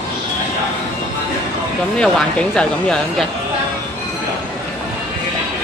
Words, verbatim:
咁呢個環境就係咁樣嘅。